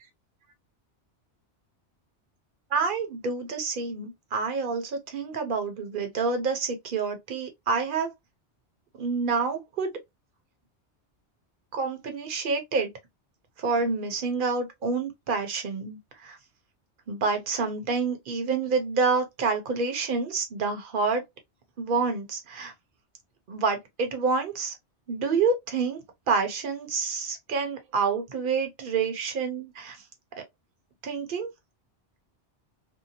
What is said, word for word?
I do the same. I also think about whether the security I have now could compensate it for missing out on passion. But sometimes, even with the calculations, the heart wants what it wants. Do you think passions can outweigh ration uh, thinking?